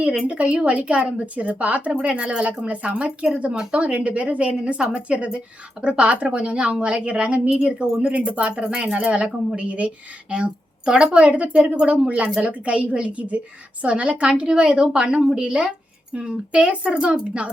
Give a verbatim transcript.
ரெண்டு கையும் வலிக்க ஆரம்பிச்சிருது. பாத்திரம் கூட என்னால் விளக்க முடியல. சமைக்கிறது மட்டும் ரெண்டு பேரும் சேர்ந்து சமைச்சிடுறது. அப்புறம் பாத்திரம் கொஞ்சம் கொஞ்சம் அவங்க விளக்கிடுறாங்க. மீதி இருக்க ஒன்று ரெண்டு பாத்திரம் தான் என்னால் விளக்க முடியுது. தொடப்பம் எடுத்து பெருக்க கூட முடியல, அந்த அளவுக்கு கை வலிக்குது. ஸோ அதனால கண்டினியூவாக எதுவும் பண்ண முடியல. பேசுறதும் அப்படிதான்.